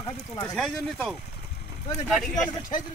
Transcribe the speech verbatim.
সেই জন্যই তো